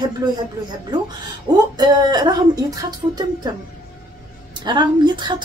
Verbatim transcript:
يهبلوا يهبلوا يهبلوا وراهم يتخطفوا تمتم راهم يتخطفوا